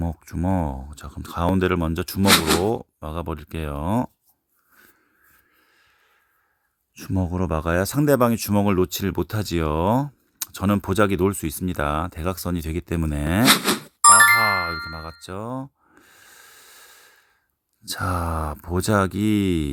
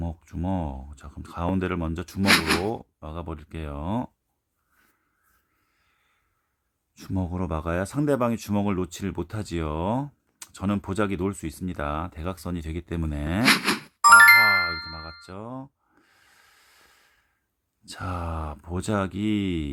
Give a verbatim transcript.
주먹 주먹. 자, 그럼 가운데를 먼저 주먹으로 막아버릴게요. 주먹으로 막아야 상대방이 주먹을 놓지를 못하지요. 저는 보자기 놓을 수 있습니다. 대각선이 되기 때문에. 아하, 이렇게 막았죠. 자, 보자기